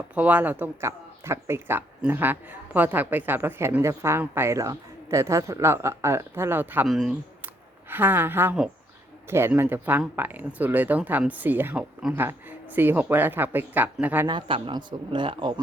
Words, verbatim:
เพราะว่าเราต้องกลับถักไปกลับนะคะพอถักไปกลับแล้วแขนมันจะฟ้างไปแล้วแต่ถ้าเราเอ่อถ้าเราทำห้าห้าหกแขนมันจะฟ้างไปสุดเลยต้องทำสี่หกนะคะสี่หกเวลาถักไปกลับนะคะหน้าต่ำหลังสูงเลยออก